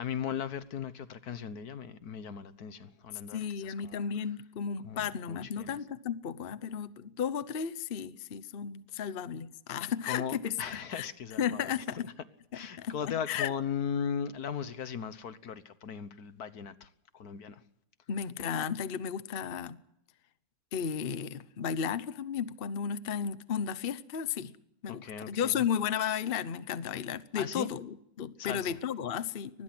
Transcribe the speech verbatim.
A mí Mon Laferte, una que otra canción de ella me, me llama la atención, hablando de Sí, a artistas mí como, también, como un como, par como nomás, no chilenos. tantas tampoco, ¿ah? Pero dos o tres sí, sí, son salvables. Ah, qué Como, pesar. es que es salvable. ¿Cómo te va con la música así más folclórica? Por ejemplo, el vallenato colombiano. Me encanta y me gusta eh, bailarlo también, pues cuando uno está en onda fiesta, sí, me Ok, gusta. ok. Yo soy muy buena para bailar, me encanta bailar, de ¿Ah, sí? todo, do- pero de Salsa. todo, así.